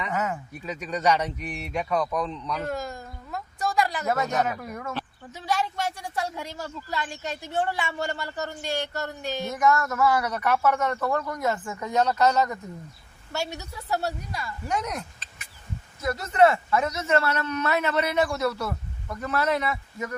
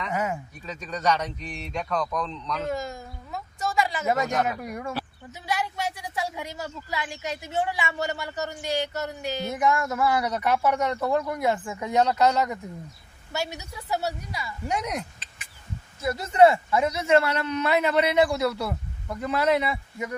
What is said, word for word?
इकडे तिकडे झाडांची देखावा पाहून माणूस मग चौदार लागत. तुम्ही डायरेक्ट माहिती ना चल घरी मला भूक लागली काय तुम्ही एवढं लांब बोला मला करून दे करून दे. मी काय होतं मग कापार झालं तो ओळखून घ्यायचं का याला काय लागत बाई. मी दुसरं समजली ना. नाही नाही दुसरं अरे दुसरं मला महिनाभर नको देवतो फक्त मला आहे ना